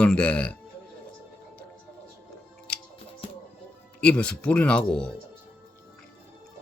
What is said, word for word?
그런데 입에서 불이 나고